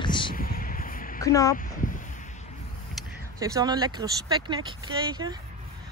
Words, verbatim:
Knap. Ze heeft dan een lekkere speknek gekregen.